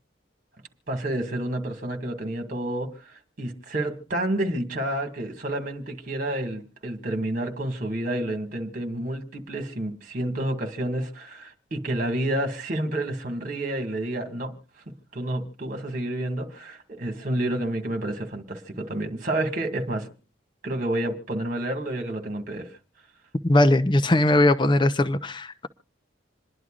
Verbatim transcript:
Pase de ser una persona que lo tenía todo y ser tan desdichada que solamente quiera el, el terminar con su vida y lo intente múltiples y cientos de ocasiones y que la vida siempre le sonríe y le diga, no, tú no, tú vas a seguir viviendo. Es un libro que a mí que me parece fantástico también. ¿Sabes qué? Es más, creo que voy a ponerme a leerlo ya que lo tengo en P D F. Vale, yo también me voy a poner a hacerlo.